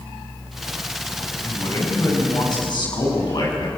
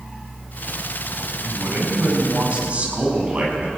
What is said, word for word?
Would anybody want to scold like that?